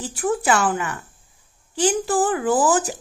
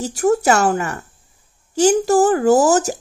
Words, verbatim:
কিছু চাও না, কিন্তু রোজ